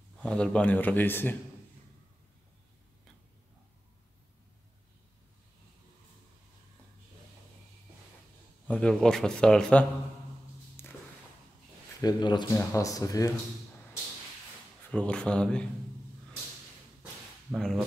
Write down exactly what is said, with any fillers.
هذا البانيو الرئيسي. هذه الغرفة الثالثة، في دورة مياه خاصة فيها في الغرفة هذه مع